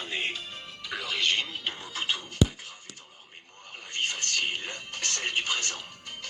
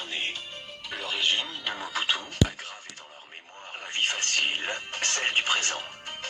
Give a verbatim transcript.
Le régime de Mobutu a gravé dans leur mémoire la vie facile, celle du présent.